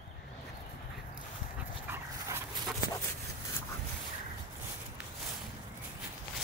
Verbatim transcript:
(no speech)